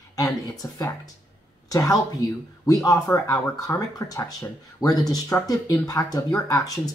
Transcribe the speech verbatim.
and its effect. To help you, we offer our Karmic Protection, where the destructive impact of your actions